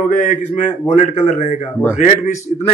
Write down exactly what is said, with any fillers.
हो गया, एक इसमें वॉलेट कलर रहेगा और रेट भी इतना